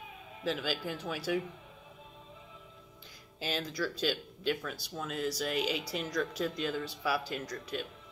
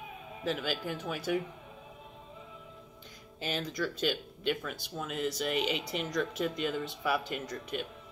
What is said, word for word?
Then the vape pen twenty-two. And the drip tip difference. One is a eight ten drip tip, the other is a five ten drip tip.